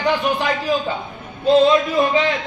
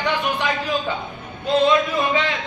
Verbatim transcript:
सोसाइटियों का वो ओवरड्यू हो गए।